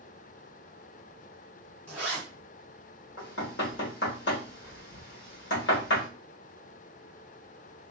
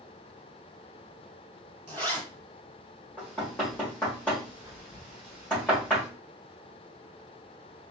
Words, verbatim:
(no speech)